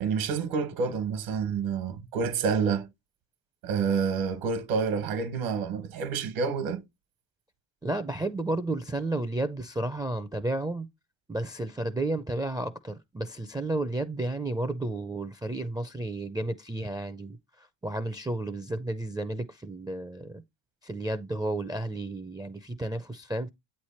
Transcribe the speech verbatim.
يعني مش لازم كرة قدم مثلا، آه، كرة سلة، آه، كرة طايرة، الحاجات دي ما, ما بتحبش الجو ده؟ لا، بحب برضو السلة واليد الصراحة متابعهم، بس الفردية متابعها أكتر. بس السلة واليد يعني برضو الفريق المصري جامد فيها يعني، وعامل شغل بالذات نادي الزمالك في ال في اليد، هو والأهلي يعني في تنافس، فاهم؟